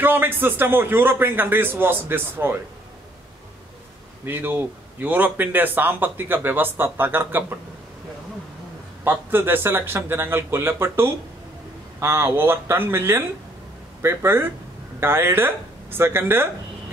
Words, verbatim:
economic system of European countries was destroyed. യൂറോപ്പിന്റെ സാമ്പത്തിക വ്യവസ്ഥ തകർക്കപ്പെട്ടു. പത്ത് ദശലക്ഷം ജനങ്ങൾ കൊല്ലപ്പെട്ടു. ആ over ten million people died. Second